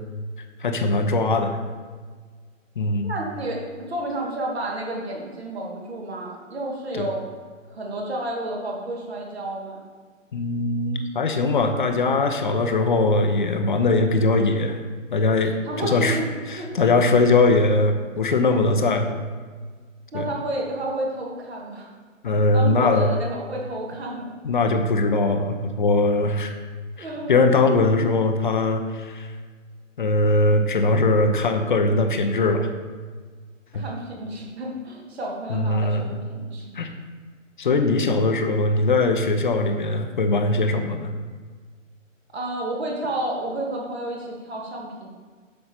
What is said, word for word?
还挺难抓的。嗯，那你作品上不是要把那个眼睛蒙住吗？要是对。有很多障碍物的话，不会摔跤吗？嗯，还行吧。大家小的时候也玩的也比较野，大家也就算是大家摔跤也不是那么的在乎。对。那他会他会偷看吗？呃，当鬼的那那种会偷看吗？那就不知道了。我别人当鬼的时候，他呃只能是看个人的品质了。看品质，小朋友哪来什么嗯，品质？所以你小的时候，你在学校里面会玩些什么呢？啊、我会跳，我会和朋友一起跳橡皮。